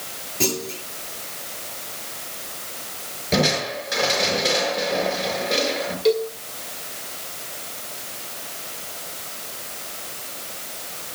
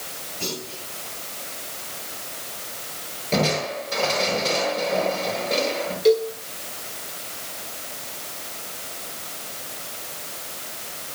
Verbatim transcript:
(no speech)